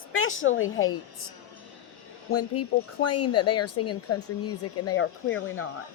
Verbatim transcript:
especially hate when people claim that they are singing country music and they are clearly not.